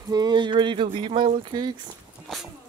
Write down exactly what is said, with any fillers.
Hey, are you ready to leave, my little cakes?